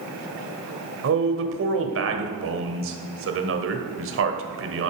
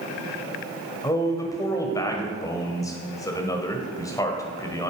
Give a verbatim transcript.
"Oh, the poor old bag of bones," said another, whose heart took pity on